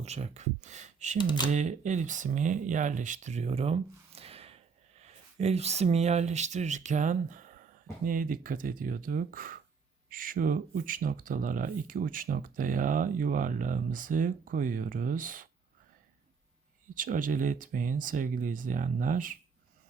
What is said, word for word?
olacak. Şimdi elipsimi yerleştiriyorum. Elipsimi yerleştirirken neye dikkat ediyorduk? Şu uç noktalara, iki uç noktaya yuvarlağımızı koyuyoruz. Hiç acele etmeyin sevgili izleyenler.